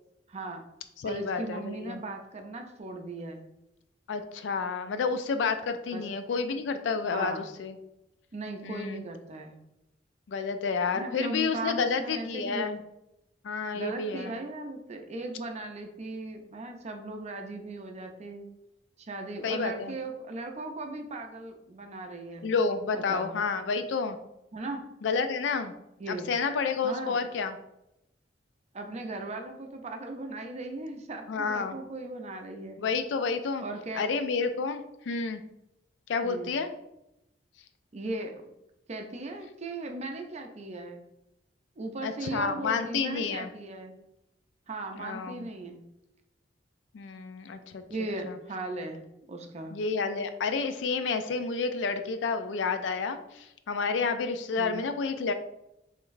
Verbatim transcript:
हाँ। और सही इसकी बात है मम्मी ने बिल्कुल। बात करना छोड़ दिया है। अच्छा, मतलब उससे बात करती नहीं बस। है, कोई भी नहीं करता होगा बात हाँ। उससे। नहीं, कोई नहीं हम्म। करता है। गलत है यार, फिर भी उसने काम गलत उसने ही ऐसे किया है। किया। हाँ ये गलत भी है। किया है यार, तो एक बना लेती है, सब लोग राजी भी हो जाते। शादी, सही और बात है। लड़के लड़कों को भी पागल बना रही है। लो बताओ, बताओ। हाँ वही तो। है ना। गलत है ना। अब ये। सहना पड़ेगा उसको, और हाँ। क्या। अपने घर वालों को तो पागल बना ही रही है, साथ में लड़कों हाँ को ही बना रही है। वही तो, वही तो। और क्या। अरे मेरे को, हम्म, क्या बोलती है। हम्म। ये कहती है कि मैंने क्या किया है, ऊपर से ये अच्छा, और कहती है मानती मैंने नहीं क्या है। किया है। हाँ, मानती हाँ। नहीं है। हम्म, अच्छा अच्छा ये अच्छा। हाल है उसका। ये याद है, अरे सेम ऐसे ही मुझे एक लड़के का वो याद आया। हमारे यहाँ भी रिश्तेदार में ना हम्म। कोई एक लड़का